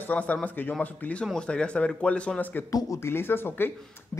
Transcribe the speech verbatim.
son las armas que yo más utilizo. Me gustaría saber cuáles son las que tú utilizas, ¿ok?